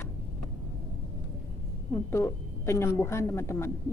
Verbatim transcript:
untuk penyembuhan teman-teman.